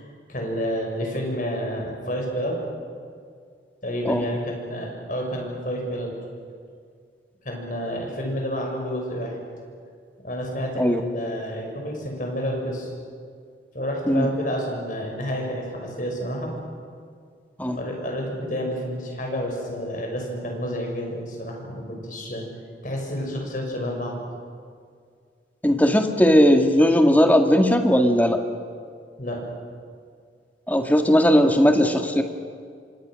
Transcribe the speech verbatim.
كان لفيلم فايف كلاب تقريبا، اه. يعني كان اه كان فايت كلاب. كان الفيلم ده معمول جزء واحد. انا سمعت ان ايوه. ال- الكوميكس مكمله القصه، فرحت بقى مم. وكده عشان النهايه كانت حماسيه الصراحه. اه. قري- قريت البدايه ما فهمتش حاجه، بس الرسم كان مزعج جدا الصراحه، ما كنتش تحس الشخصيات شبه بعض. انت شفت جوجو بازار ادفنشر ولا لا؟ لا. او شفت مثلا رسومات للشخصيات؟